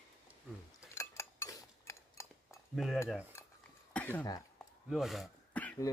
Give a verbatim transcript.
เลือดจะเลือดจะ